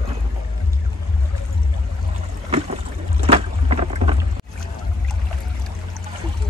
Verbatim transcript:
(no speech)